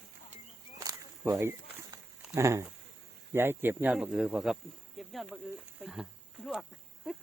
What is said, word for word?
สวยย้ายเก็บยอดบักอือป่ะครับเก็บยอดบักอือไปลวก